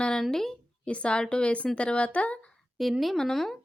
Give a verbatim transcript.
అండి ఈ సాల్ట్ వేసిన తర్వాత దీన్ని మనము